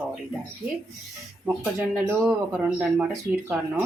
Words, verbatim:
sorry దానికి మొక్కజొన్నలు ఒక రెండు అనమాట, స్వీట్ కార్న్